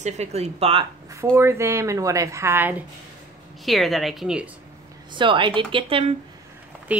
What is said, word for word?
specifically bought for them and what I've had here that I can use. So I did get them the